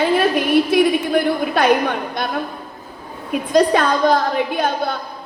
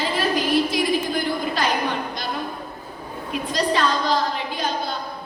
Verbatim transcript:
ഞാനിങ്ങനെ വെയിറ്റ് ചെയ്തിരിക്കുന്ന ഒരു ഒരു ടൈമാണ്. കാരണം കിഡ്സ് ഫെസ്റ്റ് ആവുക, റെഡി ആവുക,